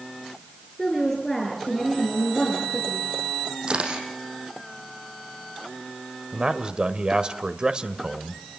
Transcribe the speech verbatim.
Sylvia was glad she had eaten only one of the cookies. When that was done, he asked for a dressing comb